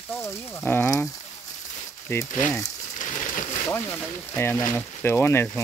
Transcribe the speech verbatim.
Todo iba. Ajá. Sí, pues. Ahí andan los peones.